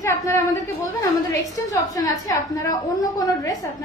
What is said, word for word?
আপনারা আমাদেরকে বলবেন, আমাদের এক্সচেঞ্জ অপশন আছে, আপনারা অন্য কোনো ড্রেস আপনারা